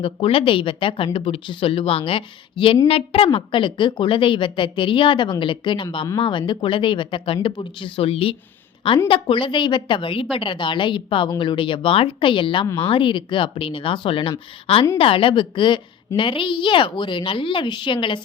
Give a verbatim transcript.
உங்கள் குலதெய்வத்தை கண்டுபிடிச்சி சொல்லுவாங்க. எண்ணற்ற மக்களுக்கு குலதெய்வத்தை தெரியாதவங்களுக்கு நம்ம அம்மா வந்து குலதெய்வத்தை கண்டுபிடிச்சி சொல்லி அந்த குலதெய்வத்தை வழிபடுறதால இப்போ அவங்களுடைய வாழ்க்கையெல்லாம் மாறி இருக்கு அப்படின்னு தான் சொல்லணும். அந்த அளவுக்கு நிறைய ஒரு நல்ல விஷயங்களை